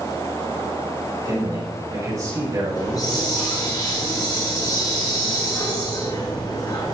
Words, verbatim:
dimly. I could see barely.